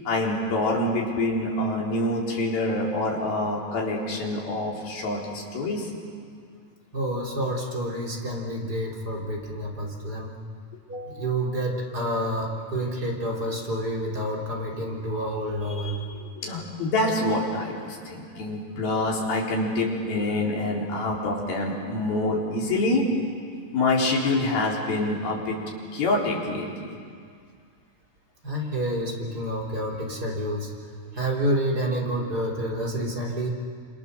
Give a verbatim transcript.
I'm torn between a new thriller or a collection of short stories. Oh, short stories can be great for breaking up a slump. You get a quick hit of a story without committing to a whole novel. That's what I was thinking. Plus, I can dip in and out of them more easily. My schedule has been a bit chaotic lately. I hear you speaking of chaotic schedules. Have you read any good uh, thrillers recently?